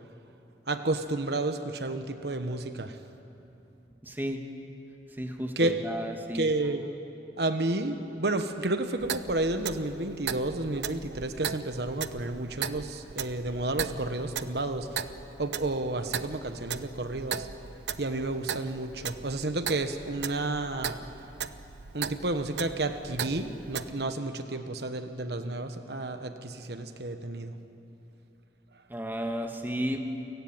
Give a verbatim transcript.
acostumbrado a escuchar un tipo de música. Sí, sí, justo. Que, ya, sí. que a mí, bueno, creo que fue como por ahí del dos mil veintidós, dos mil veintitrés que se empezaron a poner muchos los, eh, de moda los corridos tumbados, o, o así como canciones de corridos, y a mí me gustan mucho. O sea, siento que es una... un tipo de música que adquirí no, no hace mucho tiempo, o sea, de, de las nuevas adquisiciones que he tenido. Ah, sí.